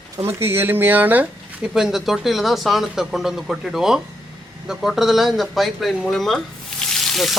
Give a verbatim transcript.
நமக்கு எளிமையான இப்போ இந்த தொட்டியில் தான் சாணத்தை கொண்டு வந்து கொட்டிடுவோம். இந்த கொட்டுறதில் இந்த பைப் லைன் மூலமா இந்த